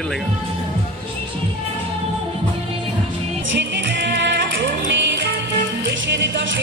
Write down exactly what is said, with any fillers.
चलेगा